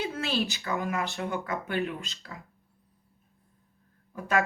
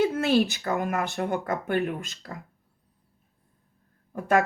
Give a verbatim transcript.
Спідничка у нашого капелюшка. Отак